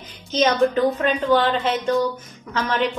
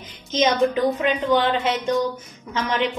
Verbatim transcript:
कि अब to front war है तो हमारे